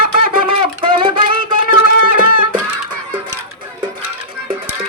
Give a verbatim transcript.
(no speech)